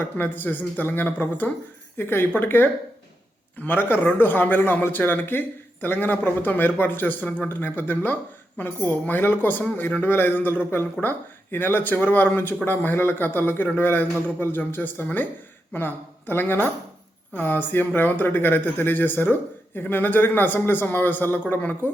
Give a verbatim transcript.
ప్రకటన అయితే చేసింది తెలంగాణ ప్రభుత్వం. ఇక ఇప్పటికే మరొక రెండు హామీలను అమలు చేయడానికి తెలంగాణ ప్రభుత్వం ఏర్పాట్లు చేస్తున్నటువంటి నేపథ్యంలో మనకు మహిళల కోసం ఈ రెండు వేల ఐదు వందల రూపాయలను కూడా ఈ నెల చివరి వారం నుంచి కూడా మహిళల ఖాతాల్లోకి రెండు వేల ఐదు వందల రూపాయలు జమ చేస్తామని మన తెలంగాణ సీఎం రేవంత్ రెడ్డి గారు అయితే తెలియజేశారు. ఇక నిన్న జరిగిన అసెంబ్లీ సమావేశాల్లో కూడా మనకు